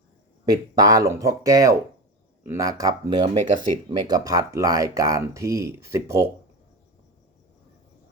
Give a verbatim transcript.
ปิดตาหลวงพ่อแก้วนะครับเนื้อเมกสิทธิ์เมกพัทรายการที่สิบหก